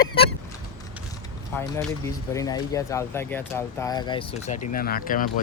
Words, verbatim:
finally બીજ ભરીને આવી ગયા, ચાલતા ગયા ચાલતા આવ્યા ગાઈસ સોસાયટીના નાકામાં